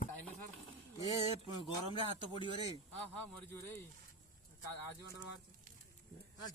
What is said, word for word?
time है sir ए गरम रे हाथ पड़ियो रे हां हां मरि जो रे आज अंडर बाहर